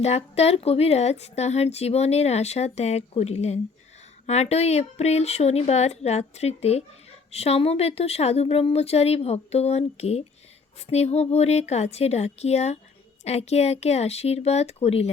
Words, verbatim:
Doctor কবিরাজ তাহার জীবনের আশা ত্যাগ করিলেন। আটই এপ্রিল শনিবার রাত্রিতে সমবেত সাধু ব্রহ্মচারী ভক্তগণকে স্নেহভরে কাছে ডাকিয়া একে একে আশীর্বাদ করিলেন।